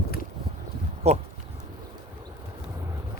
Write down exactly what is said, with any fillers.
О!